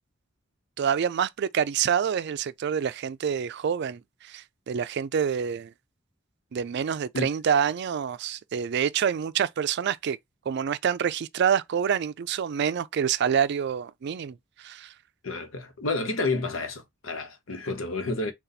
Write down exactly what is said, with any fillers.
Todavía más precarizado es el sector de la gente joven, de la gente de, de menos de Mm. treinta años. Eh, de hecho, hay muchas personas que, como no están registradas, cobran incluso menos que el salario mínimo. No, claro. Bueno, aquí también pasa eso. Para, no te- no te-